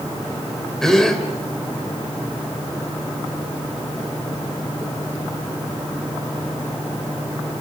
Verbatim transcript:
(no speech)